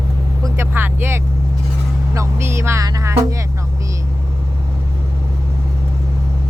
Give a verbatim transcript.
เพิ่งจะผ่านแยกหนองดีมานะคะแยกหนองดี